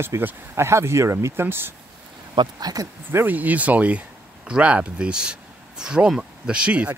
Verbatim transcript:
because I have here a mittens, but I can very easily grab this from the sheath.